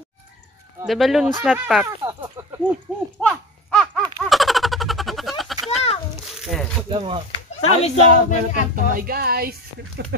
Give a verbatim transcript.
The balloon's not pop. Sa amin sa my guys.